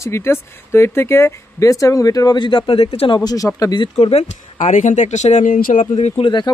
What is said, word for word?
Details. তো এর থেকে বেস্ট এবং বেটারভাবে যদি আপনারা দেখতে চান অবশ্যই শপটা ভিজিট করবেন। আর এখান থেকে একটা শাড়ি আমি ইনশাল্লাহ আপনাদেরকে খুলে দেখাবো।